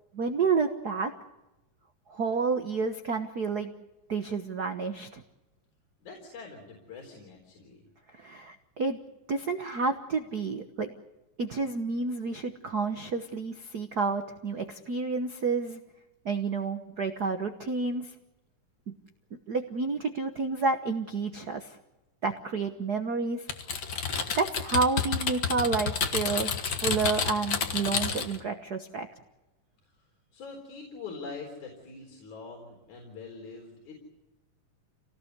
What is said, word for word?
When we look back, whole years can feel like they just vanished. That's kind of depressing, actually. It doesn't have to be like it just means we should consciously seek out new experiences and you know break our routines. Like we need to do things that engage us, that create memories. That's how we make our lives feel fuller and longer in retrospect. So, a key to a life that feels long and well lived, it